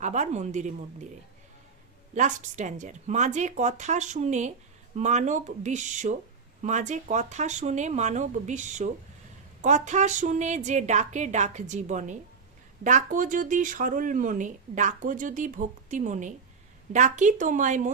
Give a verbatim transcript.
আবার মন্দিরে মন্দিরে। লাস্ট স্ট্যাঞ্জার, মাঝে কথা শুনে মানব বিশ্ব, মাঝে কথা শুনে মানব বিশ্ব, কথা শুনে যে ডাকে ডাক জীবনে, ডাকো যদি সরল মনে, ডাকো যদি ভক্তি মনে, ডাকি তোমায়